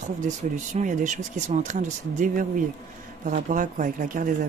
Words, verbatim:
trouve des solutions. Il y a des choses qui sont en train de se déverrouiller. Par rapport à quoi? Avec la carte des